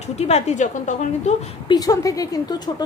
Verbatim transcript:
ছুটি বাতি যখন তখন কিন্তু পিছন থেকে কিন্তু ছোট